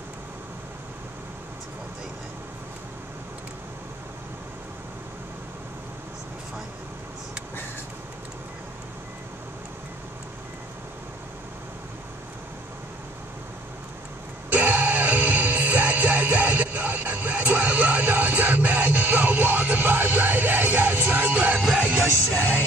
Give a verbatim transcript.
Let's call date night. Let's not find it. Swear under me, the walls are vibrating and she's gripping the shade.